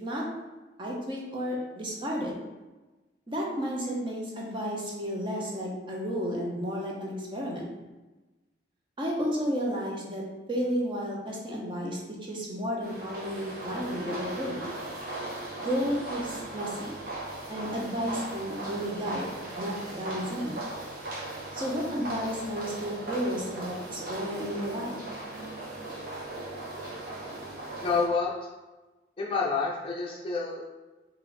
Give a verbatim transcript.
not, I tweak or discard it. That mindset makes advice feel less like a rule and more like an experiment. I've also realized that failing while testing advice teaches more than following blindly with a rule. Growth is messy, and advice can only guide, not guarantee. So what advice are you still curious about exploring in your life? You know what? In my life, I just still